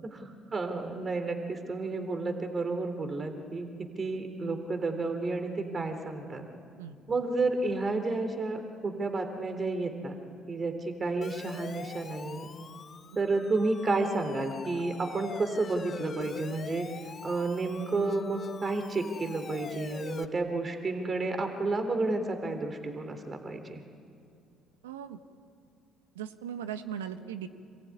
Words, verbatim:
हां, हां. नाही नक्कीच तुम्ही जे बोललात ते बरोबर बोललात, की किती लोकं दगावली आणि ते काय सांगतात. हं. मग जर ह्या ज्या अशा खोट्या बातम्या ज्या येतात, की ज्याची काही शहानिशा नाहीये, तर तुम्ही काय सांगाल, की आपण कसं बघितलं पाहिजे? म्हणजे अ, नेमकं मग काय चेक केलं पाहिजे आणि मग त्या गोष्टींकडे आपला बघण्याचा काय दृष्टिकोन असला पाहिजे? अ, जसं तुम्ही मगाशी म्हणालात, की डी